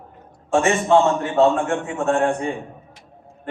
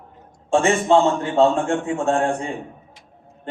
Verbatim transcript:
પ્રદેશ મહામંત્રી ભાવનગરથી પધાર્યા છે